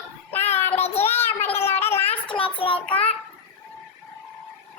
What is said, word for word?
நான் அந்த ஜிரையா பண்டலோட லாஸ்ட் மேட்ச்ல இருக்கோம்.